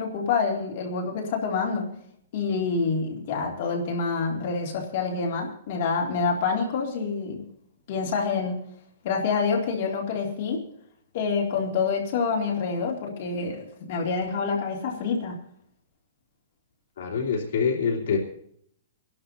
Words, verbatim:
Ocupa el, el hueco que está tomando. Y ya todo el tema redes sociales y demás me da, me da pánico si piensas en, gracias a Dios que yo no crecí eh, con todo esto a mi alrededor, porque me habría dejado la cabeza frita. Claro, y es que el